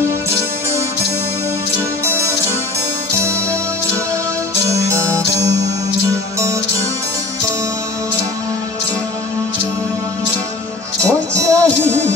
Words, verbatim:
(no speech)